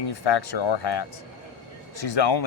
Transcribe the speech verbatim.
manufacture our hats. She's the only